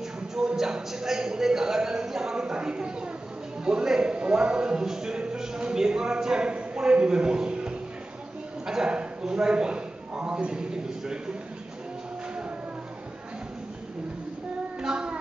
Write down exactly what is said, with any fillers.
ছুঁচো যাচ্ছে তাই বলে গালাগালি দিয়ে আমাকে তাড়িয়ে দিল। বললে তোমার মতো দুশ্চরিত্রের সঙ্গে বিয়ে করার চেয়ে আমি পুকুরে ডুবে মরব। আচ্ছা তোমরাই বল, আমাকে দেখে কি দুশ্চরিত্র? না।